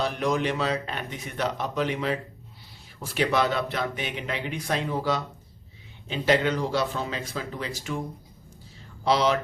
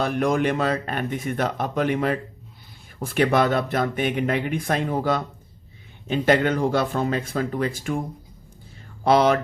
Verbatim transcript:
Lower limit and this is the upper limit. उसके बाद आप जानते हैं कि नेगेटिव साइन होगा, इंटीग्रल होगा from x one two x to, और